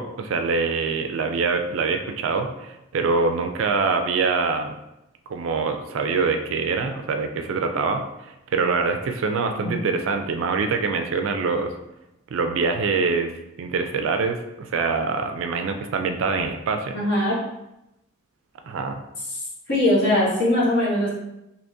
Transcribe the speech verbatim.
o sea, le, la había, la había escuchado, pero nunca había como sabido de qué era, o sea, de qué se trataba. Pero la verdad es que suena bastante interesante, y más ahorita que mencionas los, los viajes interestelares, o sea, me imagino que está ambientada en el espacio. Ajá. Ajá. Sí, o sea, sí, más o menos.